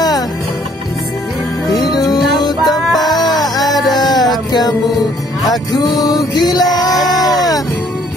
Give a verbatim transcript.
Hidup tanpa ada kamu, aku gila.